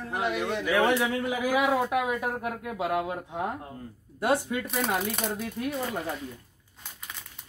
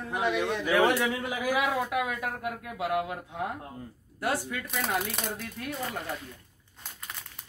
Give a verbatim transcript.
जमीन में लगाइए। रोटावेटर करके बराबर था, दस फीट पे नाली कर दी थी और लगा दिया।